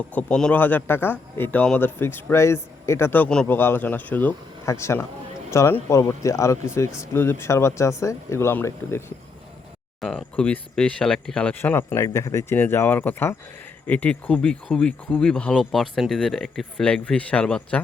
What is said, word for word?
লক্ষ পনেরো হাজার টাকা, এটাও আমাদের ফিক্সড প্রাইস, এটাতেও কোনো প্রকার আলোচনার সুযোগ থাকছে না। চলেন পরবর্তী আরও কিছু এক্সক্লুসিভ ষাঁড় বাচ্চা আছে, এগুলো আমরা একটু দেখি। খুবই স্পেশাল একটি কালেকশন, আপনারা দেখাতে চিনে যাওয়ার কথা। এটি খুবই খুবই খুবই ভালো পার্সেন্টেজের একটি ফ্ল্যাগফিশ ষাঁড় বাচ্চা।